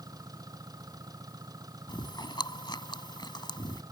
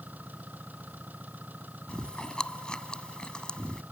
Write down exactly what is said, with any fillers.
(no speech)